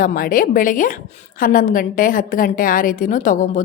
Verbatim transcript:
ಮಾಡಿ ಬೆಳಗ್ಗೆ ಹನ್ನೊಂದು ಗಂಟೆ ಹತ್ತು ಗಂಟೆ ಆ ರೀತಿನೂ ತೊಗೊಬೋದು.